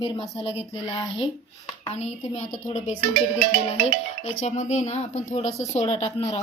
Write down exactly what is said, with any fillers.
पनीर मसाला घेतलेला आहे आणि इथे मी आता थोडं बेसन पीठ घेतलेलं आहे। याच्यामध्ये ना आपण थोडंसं सोडा टाकणार आहोत।